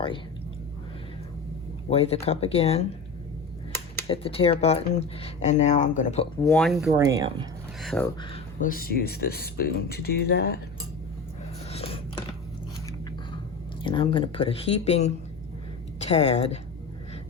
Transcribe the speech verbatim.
Sorry. Weigh the cup again. Hit the tare button. And now I'm going to put one gram. So let's use this spoon to do that. And I'm going to put a heaping tad